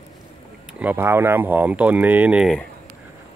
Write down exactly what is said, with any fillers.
มะพร้าวน้ำหอมต้นนี้นี่